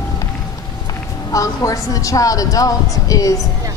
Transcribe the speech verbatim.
On course in the child adult is